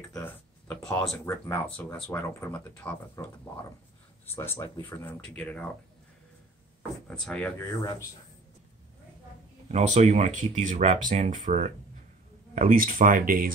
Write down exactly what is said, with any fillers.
the, the paws and rip them out, so that's why I don't put them at the top, I put them at the bottom. It's less likely for them to get it out. That's how you have your ear wraps. And also you want to keep these wraps in for at least five days.